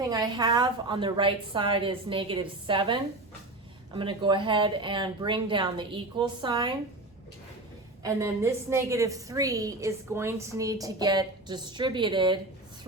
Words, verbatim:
thing I have on the right side is negative seven. I'm going to go ahead and bring down the equal sign. And then this negative three is going to need to get distributed